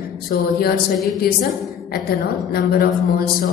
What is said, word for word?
So here solute is a ethanol, number of moles of